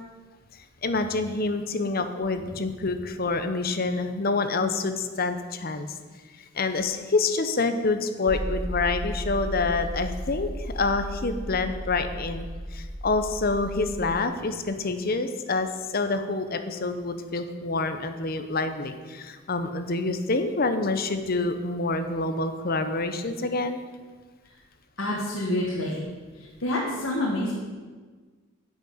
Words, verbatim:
Imagine him teaming up with Jungkook for a mission no one else would stand a chance. And as he's just a good sport with variety show that I think uh, he'd blend right in. Also, his laugh is contagious, uh, so the whole episode would feel warm and li- lively. Um, do you think Running Man should do more global collaborations again?